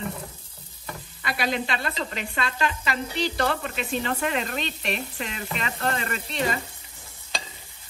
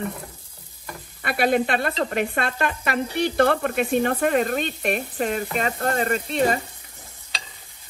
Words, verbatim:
a calentar la sopresata tantito, porque si no se derrite, se queda toda derretida.